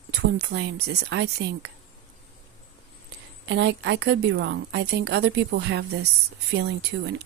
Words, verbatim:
twin flames is, I think, and I, I could be wrong, I think other people have this feeling too, and